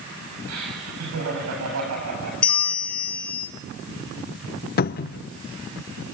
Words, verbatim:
(no speech)